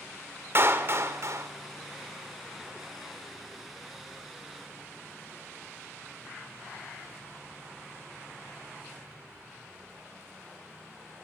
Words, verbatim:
(no speech)